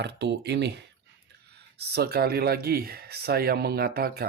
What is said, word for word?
Kartu ini. Sekali lagi saya mengatakan